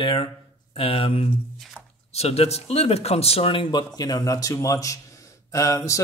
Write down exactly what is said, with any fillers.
there. Um, so that's a little bit concerning, but you know, not too much. Uh, so